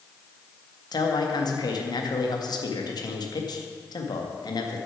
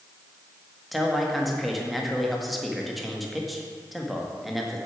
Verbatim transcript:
Tell why concentration naturally helps the speaker to change pitch, tempo, and emphasis.